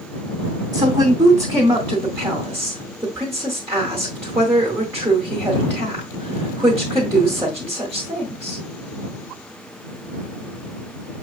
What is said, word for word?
So when Boots came up to the palace, the princess asked whether it were true he had a tap, which could do such and such things.